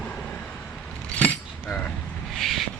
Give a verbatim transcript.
Uh.